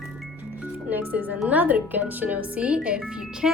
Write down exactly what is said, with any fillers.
Next is another conditional C. If you can